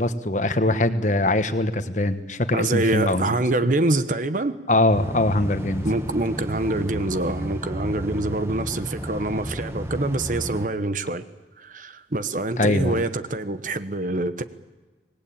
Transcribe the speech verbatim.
خلصت، واخر واحد آه، عايش هو اللي كسبان، مش فاكر اسم زي الفيلم او ال- هانجر جيمز تقريبا. اه اه هانجر جيمز. ممكن ممكن هانجر جيمز اه ممكن هانجر جيمز برضه نفس الفكرة ان هم في لعبة وكده، بس هي سرفايفنج شوية. بس اه انت ايه ايوه. هواياتك طيب، وبتحب ت-